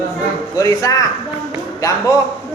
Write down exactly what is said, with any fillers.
Gurisa, Gambo.